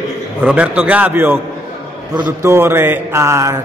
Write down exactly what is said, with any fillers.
Roberto Gabio, produttore a